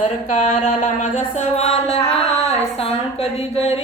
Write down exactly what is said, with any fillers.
सरकाराला माझा सवाल आहे, सांग कधी गरीब